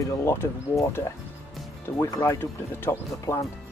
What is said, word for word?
A lot of water to wick right up to the top of the plant.